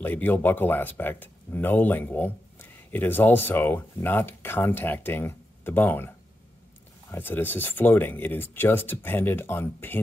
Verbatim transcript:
labial buccal aspect, no lingual. It is also not contacting the bone. All right, so this is floating. It is just dependent on pin